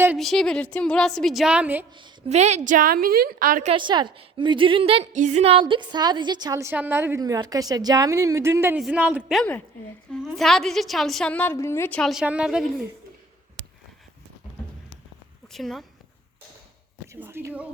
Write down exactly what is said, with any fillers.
Bir şey belirteyim. Burası bir cami ve caminin arkadaşlar müdüründen izin aldık. Sadece çalışanları bilmiyor arkadaşlar. Caminin müdüründen izin aldık değil mi? Evet. Hı-hı. Sadece çalışanlar bilmiyor. Çalışanlar da bilmiyor. O kim lan?